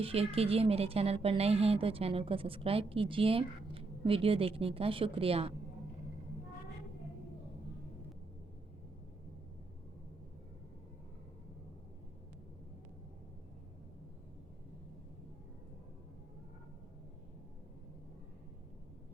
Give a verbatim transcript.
Share कीजिए। मेरे channel पर नए हैं तो चैनल को सब्सक्राइब कीजिए। वीडियो देखने का शुक्रिया।